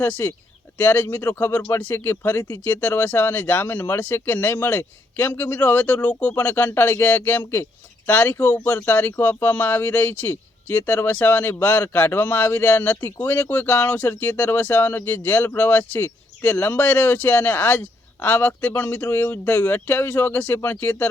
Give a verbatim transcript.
થશે ત્યારે જ મિત્રો ખબર પડશે કે ફરીથી ચેતર વસાવાને જામીન મળશે કે નહીં મળે। કેમ કે મિત્રો હવે તો લોકો પણ કંટાળી ગયા, કેમ કે તારીખો ઉપર તારીખો આપવામાં આવી રહી છે, ચેતર વસાવાને બહાર કાઢવામાં આવી રહ્યા નથી। કોઈને કોઈ કારણોસર ચેતર વસાવાનો જે જેલ પ્રવાસ છે તે લંબાઈ રહ્યો છે અને આજ આ વખતે પણ મિત્રો એવું જ થયું। અઠ્યાવીસ ઓગસ્ટે પણ ચેતર